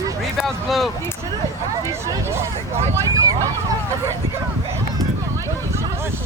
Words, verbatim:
Rebounds, Blue. He should have. He should have just.